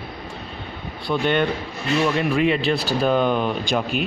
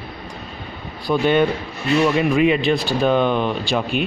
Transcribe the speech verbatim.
So there you again readjust the jockey